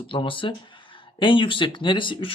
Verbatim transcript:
zıplaması. En yüksek neresi? üç